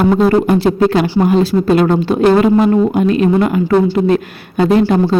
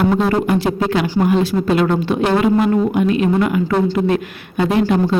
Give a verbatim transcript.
అమ్మగారు అని చెప్పి కనక మహాలక్ష్మి పిలవడంతో ఎవరమ్మా నువ్వు అని యమున అంటూ ఉంటుంది. అదేంటి అమ్మగారు